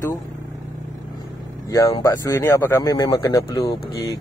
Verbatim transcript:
Yang bakso ini abang kami memang kena perlu pergi